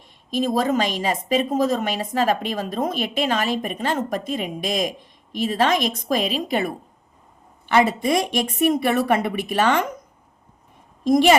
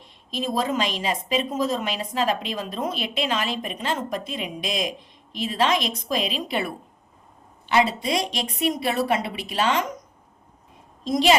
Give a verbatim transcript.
இனி ஒரு மைனஸ், பெருக்கும்போது ஒரு மைனஸ்னால் அது அப்படியே வந்துடும். எட்டே நாலையும் பெருக்குனா முப்பத்தி ரெண்டு. இதுதான் எக்ஸ் ஸ்கொயரின் கெழு. அடுத்து எக்ஸின் கெழு கண்டுபிடிக்கலாம். இங்கே